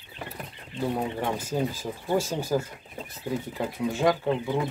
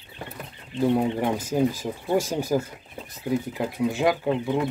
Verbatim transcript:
Думал, грамм семьдесят-восемьдесят. Смотрите, как им жарко в бруд.